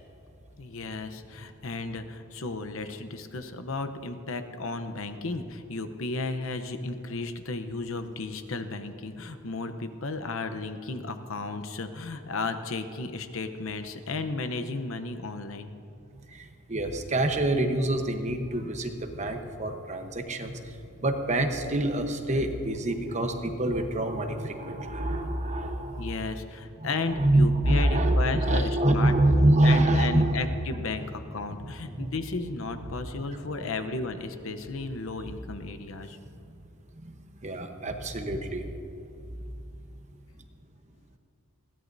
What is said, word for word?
Yes, and so let's discuss about impact on banking. U P I has increased the use of digital banking. More people are linking accounts, are checking statements, and managing money online. Yes, cash uh, reduces the need to visit the bank for transactions, but banks still uh, stay busy because people withdraw money frequently. Yes, and U P I requires a smartphone and an active bank account. This is not possible for everyone, especially in low income areas. Yeah, absolutely.